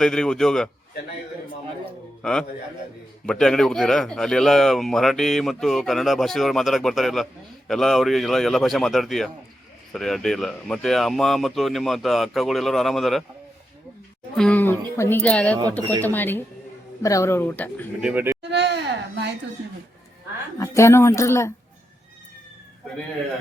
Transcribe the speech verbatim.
ಇದ್ರಿ ಉದ್ಯೋಗ ಹಾ ಬಟ್ಟೆ ಅಂಗಡಿ ಹೋಗ್ತೀರಾ? ಅಲ್ಲಿ ಎಲ್ಲ ಮರಾಠಿ ಮತ್ತು ಕನ್ನಡ ಭಾಷೆದವ್ರು ಮಾತಾಡಕ್ಕೆ ಬರ್ತಾರೆ ಎಲ್ಲ ಎಲ್ಲ ಅವ್ರಿಗೆ ಎಲ್ಲ ಎಲ್ಲ ಭಾಷೆ ಮಾತಾಡ್ತೀಯ? ಸರಿ, ಅಡ್ಡಿ ಇಲ್ಲ. ಮತ್ತೆ ಅಮ್ಮ ಮತ್ತು ನಿಮ್ಮ ಅಕ್ಕಗಳು ಎಲ್ಲರೂ ಆರಾಮದಾರ? ಊಟ ಅತ್ತೇನೋ ಹೊಂಟ್ರಲ್ಲ